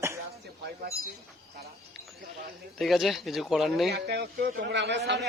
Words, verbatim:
ঠিক আছে, কিছু করার নেই। তোমরা আমার সামনে